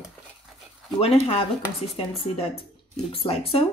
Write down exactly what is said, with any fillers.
You want to have a consistency that looks like so.